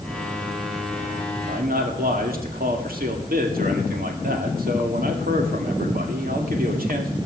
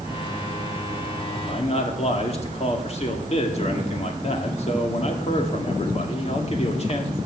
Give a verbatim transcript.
I'm not obliged to call for sealed bids or anything like that, so when I've heard from everybody, I'll give you a chance